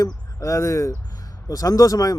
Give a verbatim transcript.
அதாவது ஒரு சந்தோஷமாயும்